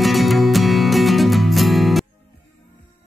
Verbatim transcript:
(no speech)